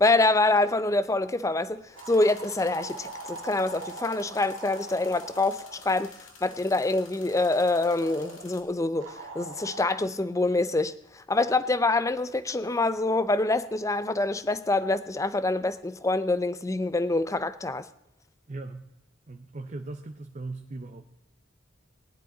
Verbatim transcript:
Weil da war da einfach nur der faule Kiffer, weißt du? So, jetzt ist er der Architekt. Jetzt kann er was auf die Fahne schreiben, kann er sich da irgendwas draufschreiben, was den da irgendwie äh, ähm, so, so, so, das ist so statussymbolmäßig. Aber ich glaube, der war im Endeffekt schon immer so, weil du lässt nicht einfach deine Schwester, du lässt nicht einfach deine besten Freunde links liegen, wenn du einen Charakter hast. Ja, okay, das gibt es bei uns überhaupt.